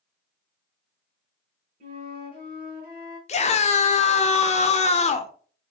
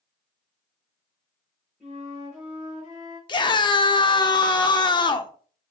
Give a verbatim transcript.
Go!